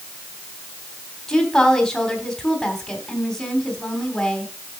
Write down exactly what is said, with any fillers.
Jude Foley shouldered his tool basket and resumed his lonely way,